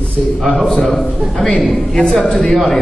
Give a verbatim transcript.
See. I hope so. I mean, it's up to the audience.